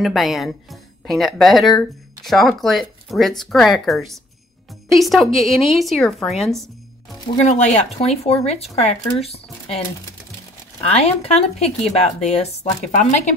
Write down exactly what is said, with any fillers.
in a band. Peanut butter, chocolate, Ritz crackers. These don't get any easier, friends. We're going to lay out twenty-four Ritz crackers, and I am kind of picky about this. Like if I'm making